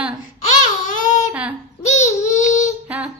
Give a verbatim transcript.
हाँ हाँ हाँ